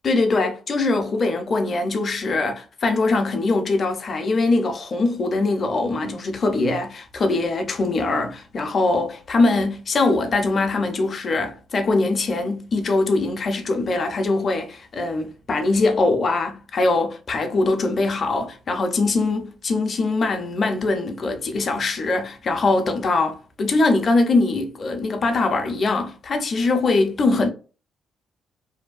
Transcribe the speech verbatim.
对对对，就是湖北人过年就是饭桌上肯定有这道菜，因为那个洪湖的那个藕嘛，就是特别特别出名儿。然后他们像我大舅妈，他们就是在过年前一周就已经开始准备了，他就会嗯把那些藕啊，还有排骨都准备好，然后精心精心慢慢炖个几个小时，然后等到就像你刚才跟你呃那个八大碗儿一样，它其实会炖很。